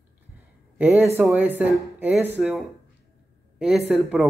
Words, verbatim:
Eso es el, eso es el problema.